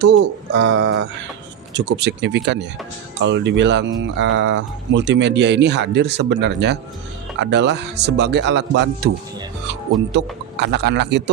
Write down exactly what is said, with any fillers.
itu uh, cukup signifikan ya. Kalau dibilang uh, multimedia ini hadir sebenarnya adalah sebagai alat bantu untuk anak-anak itu